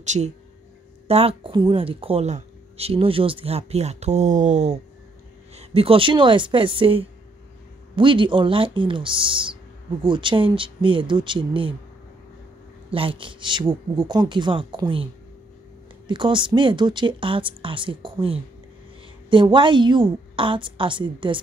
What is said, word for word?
Che, that queen at the corner, she not just happy at all. Because she no expect say, we the online in-laws, we go change May Edochie name. Like, she will, we go can't give her a queen. Because May Edochie acts as a queen. Then why you act as a